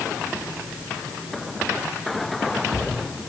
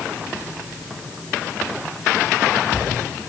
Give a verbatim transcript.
(no speech)